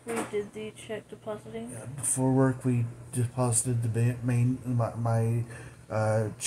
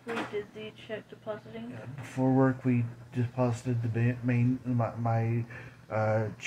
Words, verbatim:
We did the check depositing. Yeah, before work, we deposited the main my my uh,